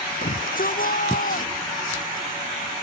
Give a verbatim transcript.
Come on!